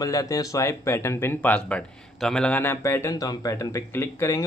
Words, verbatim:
मिल जाते हैं swipe pattern pin password. तो हमें लगाना है पैटर्न, तो हम पैटर्न पे क्लिक करेंगे।